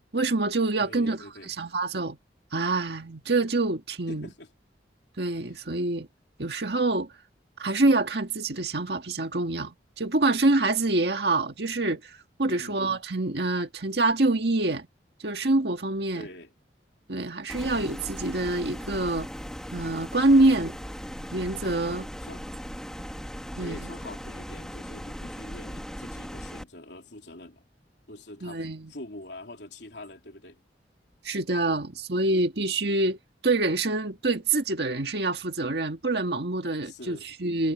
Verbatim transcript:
为什么就要跟着他们的对对对，想法走？哎，这就挺对，所以有时候还是要看自己的想法比较重要。就不管生孩子也好，就是或者说嗯，成呃成家就业，就是生活方面，对对，还是要有自己的一个呃观念、原则。对对，去考虑的点就是为自己的选择而负责任嘛，不是他对，父母啊或者其他人，对不对？是的，所以必须对人生、对自己的人生要负责任，不能盲目的就是去